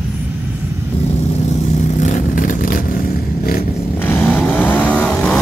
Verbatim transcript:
(no speech)